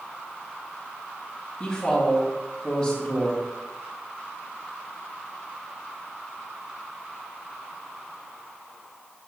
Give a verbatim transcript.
If our closed door